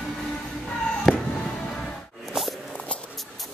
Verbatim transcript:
(no speech)